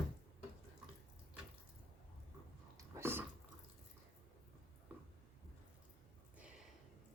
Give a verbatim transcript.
Ось.